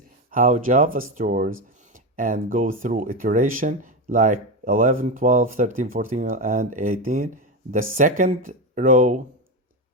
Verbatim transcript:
how Java stores and go through iteration like eleven, twelve, thirteen, fourteen, and eighteen. The second row